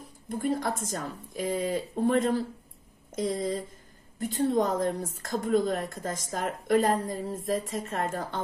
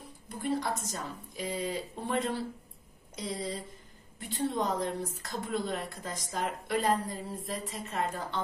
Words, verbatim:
bugün atacağım. Ee, umarım e, bütün dualarımız kabul olur arkadaşlar. Ölenlerimize tekrardan